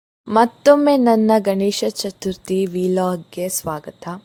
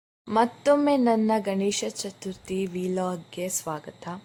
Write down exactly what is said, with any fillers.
ಮತ್ತೊಮ್ಮೆ ನನ್ನ ಗಣೇಶ ಚತುರ್ಥಿ ವಿಲಾಗ್ಗೆ ಸ್ವಾಗತ.